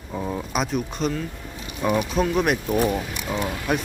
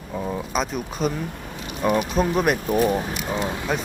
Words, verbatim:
어, 아주 큰, 어, 큰 금액도 어, 할